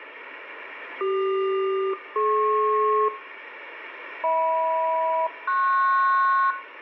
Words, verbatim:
(no speech)